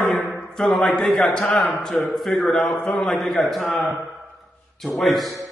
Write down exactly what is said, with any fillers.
feeling like they got time to figure it out, feeling like they got time to waste.